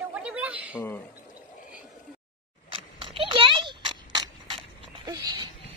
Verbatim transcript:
Ừ. Cái gì?